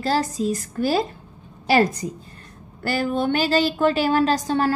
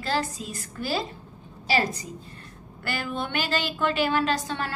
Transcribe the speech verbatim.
c square L C. Where omega equal to ఏమని రాస్తాం మనం?